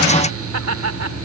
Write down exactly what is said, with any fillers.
(no speech)